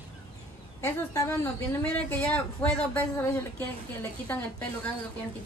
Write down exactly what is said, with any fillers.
Eso estábamos viendo, mira que ya fue dos veces, a veces le, quieren, que le quitan el pelo, cada lo quieren quitar.